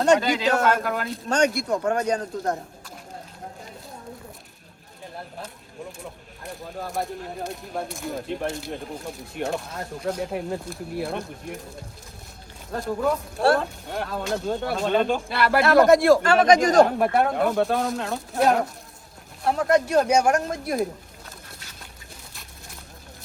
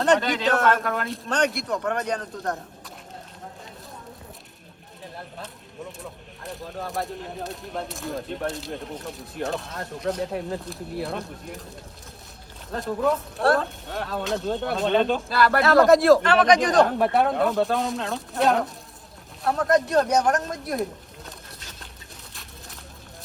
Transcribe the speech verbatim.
કામ કરવાની મારે ગીત વાપરવા જવાનું તું તારા બોલો બોલો અરે ગોડો આ બાજુ ની હવે કી બાજુ ગયો કી બાજુ ગયો તો કોકનો પૂછી હળો આ છોકરો બેઠા એમને પૂછી લઈએ હળો પૂછીએ અરે છોકરો આ ઓલા જોયો તો ગોડો તો આ બાજુ આ મકાજીઓ આ મકાજીઓ જો બતાડો તો બતાવો અમને હળો આ મકાજીઓ બે વળંગ મત ગયો